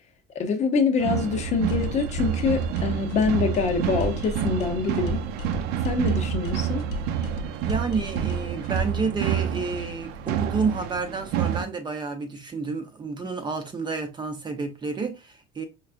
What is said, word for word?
Ve bu beni biraz düşündürdü çünkü, eee, ben de galiba o kesimden biriyim. Sen ne düşünüyorsun? Yani, eee, bence de, eee, okuduğum haberden sonra ben de bayağı bir düşündüm bunun altında yatan sebepleri. E